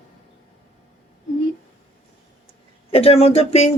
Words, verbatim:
এটার মধ্যে পিঙ্ক